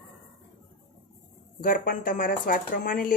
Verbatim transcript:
ઘર પણ તમારા સ્વાદ પ્રમાણે